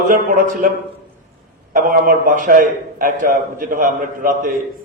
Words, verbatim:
পড়াচ্ছিলাম এবং আমার বাসায় একটা যেটা হয় আমরা একটু রাতে